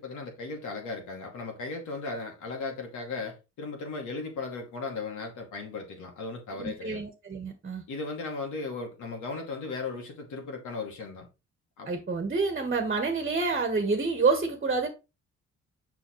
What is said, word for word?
பார்த்தீங்கன்னா, அந்த கையெழுத்து அழகா இருக்காதுங்க. அப்ப நம்ம கையெழுத்த வந்து அத அழகாக்குறதுக்காக திரும்ப திரும்ப எழுதி பழகுறதுக்கு கூட அந்த நேரத்த பயன்படுத்திக்கலாம். அது ஒண்ணும் ம். தவறே கிடையாது. சரிங்க, சரிங்க. ஆ. இது வந்து நம்ம வந்து ஒரு நம்ம கவனத்த வந்து வேற ஒரு விஷயத்த திருப்புறதுக்கான ஒரு விஷயம் தான். அப் இப்ப வந்து நம்ம மனநிலையே அது எதையும் யோசிக்க கூடாது